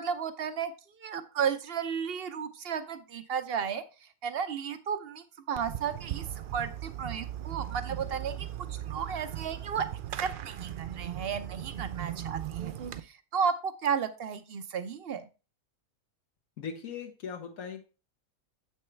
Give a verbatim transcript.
मतलब होता है ना कि कल्चरली रूप से अगर देखा जाए, है ना, लिए तो मिक्स भाषा के इस बढ़ते प्रयोग को मतलब होता है ना कि कुछ लोग ऐसे हैं कि वो एक्सेप्ट नहीं कर रहे हैं या नहीं करना चाहते हैं। जी। तो आपको क्या लगता है कि ये सही है? देखिए क्या होता है